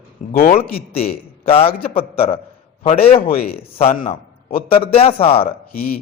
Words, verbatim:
ਗੋਲ ਕੀਤੇ ਕਾਗਜ਼ ਪੱਤਰ ਫੜੇ ਹੋਏ ਸਨ। ਉਤਰਦਿਆਂ ਸਾਰ ਹੀ